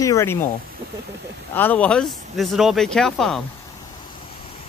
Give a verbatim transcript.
here anymore. Otherwise, this would all be cow farm.